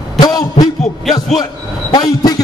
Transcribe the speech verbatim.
Those people, guess what? Why you think